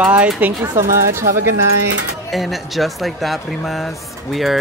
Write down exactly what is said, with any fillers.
Bye. Thank you so much. Have a good night. And just like that, primas, we are